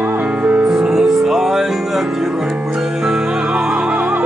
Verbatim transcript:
สงสัยthat you